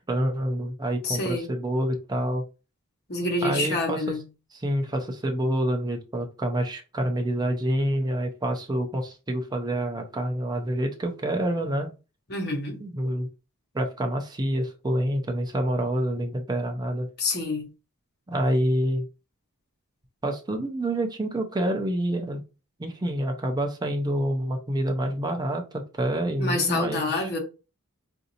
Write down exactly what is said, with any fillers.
frango, aí compra a Sei. cebola e tal. Os ingredientes Aí eu chave, faço né? assim, faço a cebola do jeito para ficar mais caramelizadinha, aí faço, consigo fazer a carne lá do jeito que eu quero, né? Uhum. Para ficar macia, suculenta, bem saborosa, bem temperada. Sim. Aí faço tudo do jeitinho que eu quero e, enfim, acaba saindo uma comida mais barata até e Mais muito mais saudável.